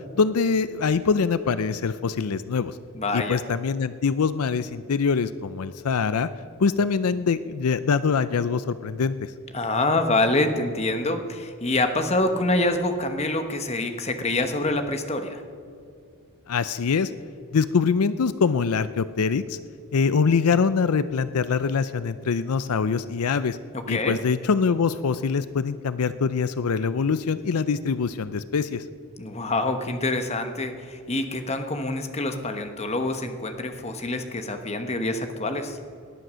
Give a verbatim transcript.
donde ahí podrían aparecer fósiles nuevos. Y pues Vaya. también antiguos mares interiores como el Sahara, pues también han de- ya- dado hallazgos sorprendentes. Ah, vale, te entiendo. ¿Y ha pasado que un hallazgo cambie lo que se, se creía sobre la prehistoria? Así es, descubrimientos como el Archaeopteryx eh, obligaron a replantear la relación entre dinosaurios y aves, Ok. y pues de hecho nuevos fósiles pueden cambiar teorías sobre la evolución y la distribución de especies. Wow, qué interesante. ¿Y qué tan común es que los paleontólogos encuentren fósiles que desafían teorías actuales?